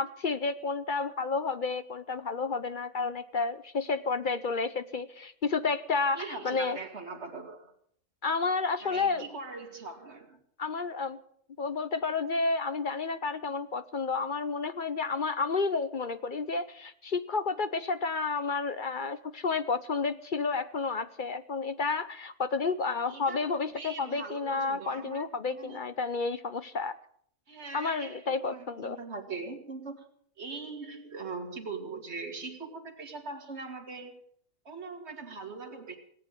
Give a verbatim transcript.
ভাবছি যে কোনটা ভালো হবে কোনটা ভালো হবে না, কারণ একটা শেষের পর্যায়ে চলে এসেছি। কিছু তো একটা কি মানে। ভাবছেন আপনি এখন আপাতত? আমার মানে আসলে কি করার ইচ্ছা আপনার? আমার আহ, ব- বলতে পারো যে আমি জানি না কার কেমন পছন্দ, আমার মনে হয় যে আমার আমি মনে করি যে শিক্ষকতা পেশাটা আমার আহ, সবসময় পছন্দের ছিল, এখনো আছে। এখন এটা কতদিন আহ, এটা হবে, ভবিষ্যতে খুবই হবে ভালো কিনা, পছন্দ কন্টিনিউ আমার। হবে কিনা, এটা নিয়েই সমস্যা। হ্যাঁ, আমার এটাই এরকম একটা পছন্দ। চিন্তা থাকে, কিন্তু এই আহ, কি বলবো, যে শিক্ষকতা পেশাটা আসলে আমাদের অন্যরকম একটা ভালো লাগে